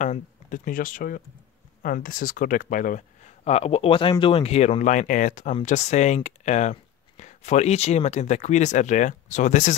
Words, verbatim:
and let me just show you. And this is correct, by the way. Uh, what I'm doing here on line eight, I'm just saying uh, for each element in the queries array, so this is